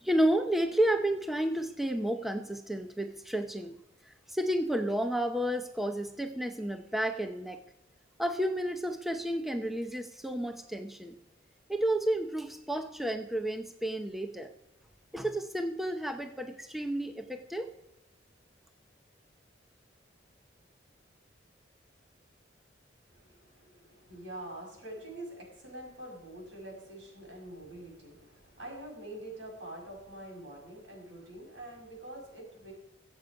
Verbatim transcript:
You know, lately I've been trying to stay more consistent with stretching. Sitting for long hours causes stiffness in my back and neck. A few minutes of stretching can release so much tension. It also improves posture and prevents pain later. It's such a simple habit but extremely effective. Yeah, stretching is excellent for both relaxation and mobility. I have made it a part of my morning and routine, and because it wi-